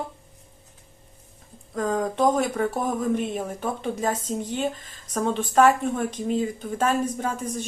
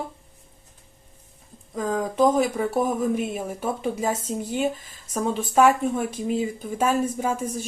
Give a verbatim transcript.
того, про якого ви мріяли. Тобто для сім'ї самодостатнього, який вміє відповідальність брати за життя.